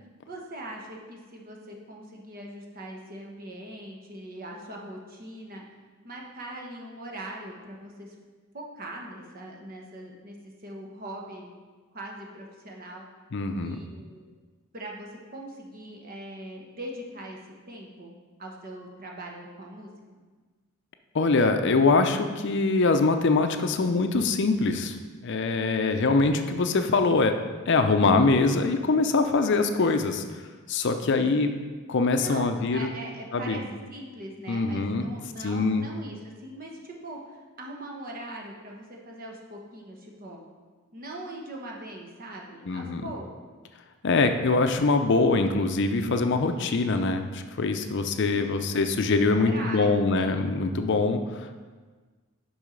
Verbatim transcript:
Você acha que se você conseguir ajustar esse ambiente, a sua rotina, marcar ali um horário para você se focar nessa nessa nesse seu hobby quase profissional Uhum. e para você conseguir, eh, dedicar esse tempo ao seu trabalho com a música? Olha, eu acho que as matemáticas são muito simples. É realmente o que você falou, é é arrumar a mesa e começar a fazer as coisas. Só que aí começam a Não, vir, é é parece sabe. simples, né, mas Uhum, não não não sim. isso, assim, mas tipo, arrumar um horário para você fazer aos pouquinhos, tipo, não ir de uma vez, sabe, aos Uhum. poucos. É, eu acho uma boa, inclusive, fazer uma rotina, né. Acho que foi isso que você você sugeriu, é Um muito bom, horário. né, muito bom.